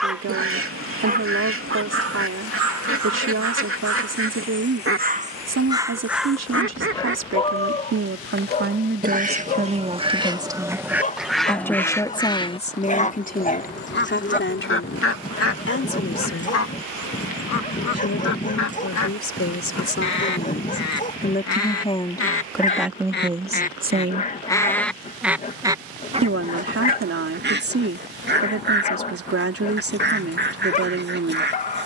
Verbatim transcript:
were going, and her love pulsed higher, but she also felt a sense of relief, somewhat as a conscientious housebreaker knew upon finding the door securely locked against him. After a short silence, Mary continued, half banteringly, "Answer me, sir." She looked at him for a brief space with some feelings, and lifting her hand, put it back in his, saying, "You are not half an eye could see," for the princess was gradually succumbing to the budding woman,